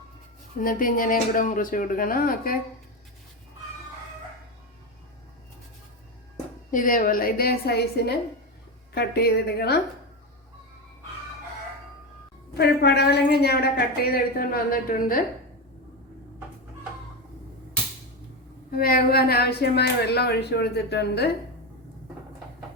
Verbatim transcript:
എന്നിട്ട് ഇങ്ങനെയും കൂടെ മുറിച്ച് കൊടുക്കണം. ഓക്കെ, ഇതേപോലെ ഇതേ സൈസിന് കട്ട് ചെയ്തെടുക്കണം. ഒരു പടവലങ്ങ ഞാൻ ഇവിടെ കട്ട് ചെയ്തെടുത്തുകൊണ്ട് വന്നിട്ടുണ്ട്. വേകുവാൻ ആവശ്യമായ വെള്ളം ഒഴിച്ചു കൊടുത്തിട്ടുണ്ട്.